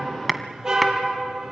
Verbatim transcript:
(no speech)